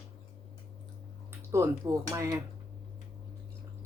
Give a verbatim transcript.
ต้นปลูกใหม่